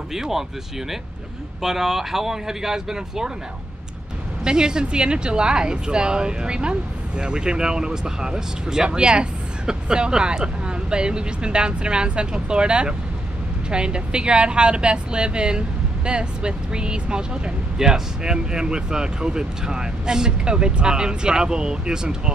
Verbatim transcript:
Review on this unit. Yep. But uh, how long have you guys been in Florida now? Been here since the end of July, end of July so yeah. three months. Yeah, we came down when it was the hottest for yep. some reason. Yes, so hot. Um, but we've just been bouncing around Central Florida, yep. trying to figure out how to best live in this with three small children. Yes, and and with uh, COVID times. And with COVID times, uh, travel yeah. isn't